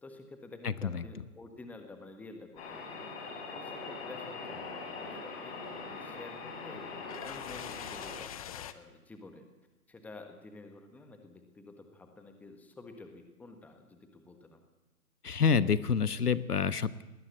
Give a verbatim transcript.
তো সেক্ষেত্রে দেখা যাচ্ছে একদম, আপনি একদম। অরিজিনালটা মানে রিয়ালটা কোথায়? তো সেক্ষেত্রে দেখা হচ্ছে আমি অবশ্যই আপনি মানে শেয়ার করলে কোন ধরনের ছবি চাচ্ছেন আপনার জীবনে? সেটা দিনের ঘটনা নাকি ব্যক্তিগত ভাবনা নাকি ছবি-টবি কোনটা? যদি একটু বলতেন আম হ্যাঁ, দেখুন আসলে আ সব